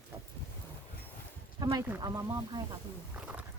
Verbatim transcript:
ทำไมถึงเอามามอบให้คะคุณลุง